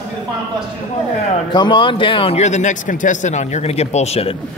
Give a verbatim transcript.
The final question. Come on down. You're the next contestant on. You're going to get bullshitted.